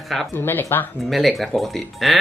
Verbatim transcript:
ครับมีแม่เหล็กป่ะมีแม่เหล็กนะปกติ